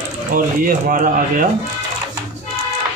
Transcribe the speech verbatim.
और ये हमारा आ गया